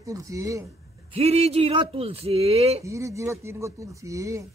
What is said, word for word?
तुलसी three zero तुलसी three zero तीन गो तुलसी